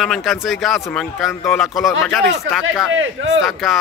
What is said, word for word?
La mancanza di gas, mancando la colonna, magari stacca, stacca